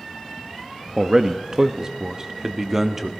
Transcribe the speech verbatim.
Already, Teufelsborst had begun to